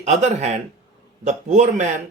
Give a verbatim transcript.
other hand, the poor man